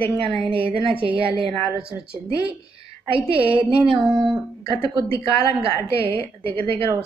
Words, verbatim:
నిజంగానైనా ఏదైనా చేయాలి అనే ఆలోచన వచ్చింది. అయితే నేను గత కొద్ది కాలంగా అంటే దగ్గర దగ్గర